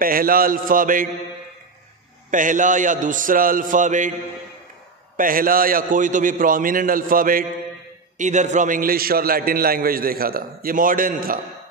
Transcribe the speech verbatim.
पहला अल्फ़ाबेट, पहला या दूसरा अल्फ़ाबेट, पहला या कोई तो भी प्रोमिनेंट अल्फ़ाबेट, इधर फ्रॉम इंग्लिश और लैटिन लैंग्वेज देखा था। ये मॉडर्न था।